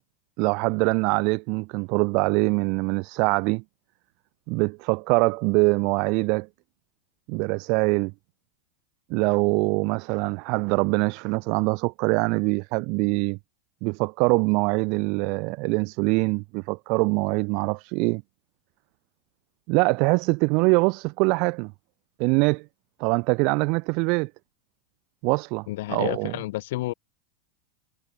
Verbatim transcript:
لو حد رن عليك ممكن ترد عليه من من الساعة دي. بتفكرك بمواعيدك برسائل. لو مثلا حد ربنا يشفي الناس اللي عندها سكر يعني بيحب بي بيفكروا بمواعيد ال- الانسولين، بيفكروا بمواعيد معرفش ايه. لا، تحس التكنولوجيا بص في كل حياتنا. النت، طبعا انت اكيد عندك نت في البيت واصلة ده حقيقة او فعلا بسيبه.